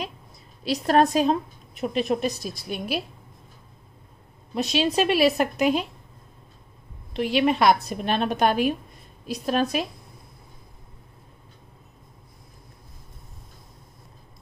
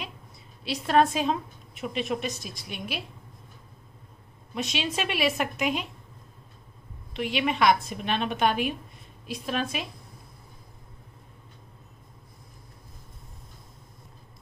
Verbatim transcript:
इस तरह से हम छोटे छोटे स्टिच लेंगे। मशीन से भी ले सकते हैं, तो ये मैं हाथ से बनाना बता रही हूँ। इस तरह से